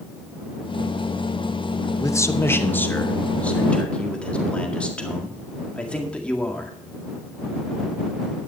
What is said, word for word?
With submission, sir, said Turkey with his blandest tone. I think that you are.